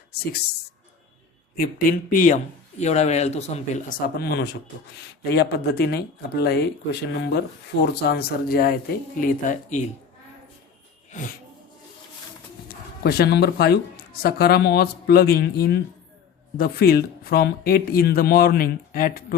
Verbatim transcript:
Six fifteen P M एवढा वेळेला तो संपेल असं आपण म्हणू शकतो. तर या पद्धतीने आपल्याला हे क्वेश्चन नंबर फोरचा आन्सर जे आहे ते लिहिता येईल. Question number five. Sakaram was plugging in the field from eight in the morning at